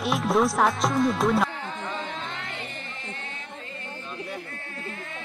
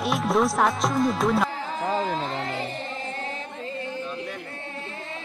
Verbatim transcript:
एक दो सात शून्य दो नौ